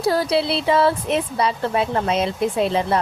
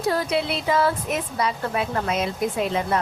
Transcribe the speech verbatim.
Totally Talks is back to back நம்ம LP சைட்ல இருந்து